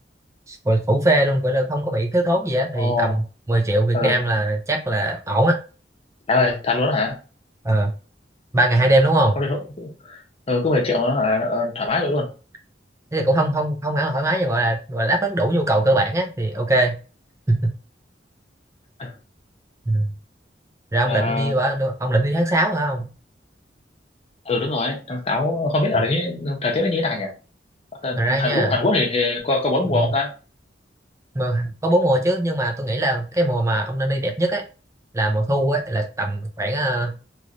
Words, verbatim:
Rồi phủ phê luôn, gọi là không có bị thiếu thốn gì á, thì tầm Ồ. mười triệu Việt Nam Ừ. là chắc là ổn á. Trời ơi, thật luôn hả? Ờ, ba ngày hai đêm đúng không? Có được không? Ừ, có mười triệu nữa là ờ, thoải mái được luôn. Thế thì cũng không không không hẳn là thoải mái, nhưng gọi là gọi là đáp ứng đủ nhu cầu cơ bản á thì ok. Ừ. Rồi ông định đi Ờ, qua ông định đi tháng sáu phải không? ừ đúng rồi, tháng sáu không biết ở đấy thời tiết nó như thế nào nhỉ? Thật Ờ, ra Hàn Quốc Hàn nha, Quốc thì thì có có bốn mùa không ta? mà có bốn mùa chứ, nhưng mà tôi nghĩ là cái mùa mà ông nên đi đẹp nhất ấy là mùa thu ấy, là tầm khoảng ờ,